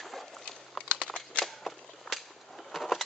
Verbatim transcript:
(no speech)